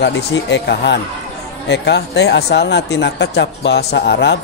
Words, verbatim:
Tradisi ekahan. Ekah teh asalna tina kecap bahasa Arab